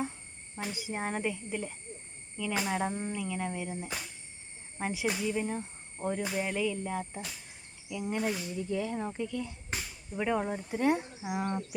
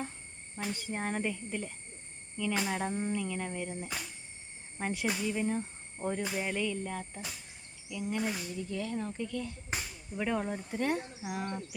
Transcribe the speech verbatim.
മനുഷ്യ ഞാനതേ ഇതിൽ ഇങ്ങനെ നടന്നിങ്ങനെ വരുന്നത്. മനുഷ്യജീവന് ഒരു വിലയില്ലാത്ത എങ്ങനെ ജീവിക്കേ നോക്കിക്കേ. ഇവിടെ ഉള്ളോരുത്തർ